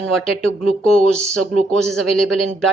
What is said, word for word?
converted to glucose. So glucose is available in blood